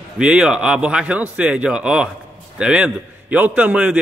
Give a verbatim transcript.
Vê aí, ó, a borracha não cede, ó, ó, tá vendo? E olha o tamanho dele.